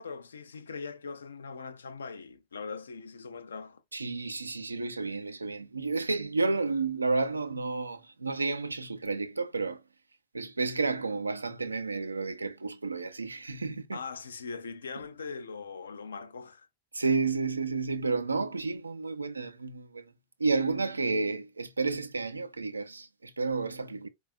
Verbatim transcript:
pero sí, sí creía que iba a ser una buena chamba y la verdad sí, sí hizo buen trabajo. Sí, sí, sí, sí, lo hizo bien, lo hizo bien. Es que yo, la verdad, no, no, no seguía mucho su trayecto, pero pues, es que era como bastante meme lo de Crepúsculo y así. Ah, sí, sí, definitivamente lo, lo marcó. Sí, sí, sí, sí, sí, pero no, pues sí, muy, muy buena, muy, muy buena. ¿Y alguna que esperes este año que digas, espero esta película?